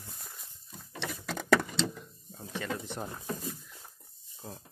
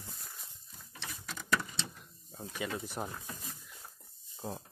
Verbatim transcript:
เอาแก๊สรถไปซ่อนก็